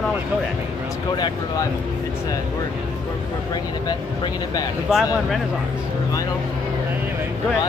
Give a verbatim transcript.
What's going on with Kodak? It's Kodak Revival. It's uh, we're, we're we're bringing it back, bringing it back. Revival uh, and Renaissance. Revival. Anyway, go ahead.